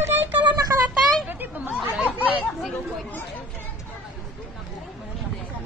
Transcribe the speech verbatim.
Kaya ka lang nakarating? Pwede ba mag-live? zero point five.